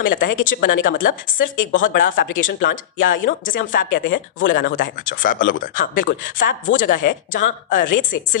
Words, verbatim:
हमें लगता है कि चिप बनाने का मतलब सिर्फ एक बहुत बड़ा फैब्रिकेशन प्लांट या यू नो जिसे हम फैब कहते हैं वो लगाना होता है। अच्छा, फैब अलग होता है? हाँ बिल्कुल, फैब वो जगह है जहाँ रेत से